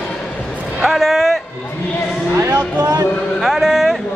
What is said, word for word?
Allez! Allez Antoine! Allez!